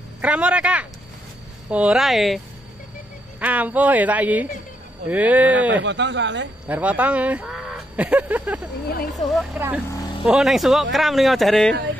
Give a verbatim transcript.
Kram ora, Kak? Ora e. Ampuh ya saiki. Eh. Bar potong soalnya. Bar potong. Ini ning suwuk kram. Oh, ning suwuk kram ning jare.